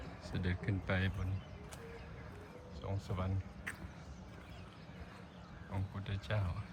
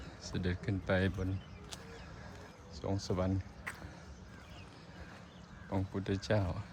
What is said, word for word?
เสด็จขึ้นไปบนสวงสวรรค์ของพุทธเจ้า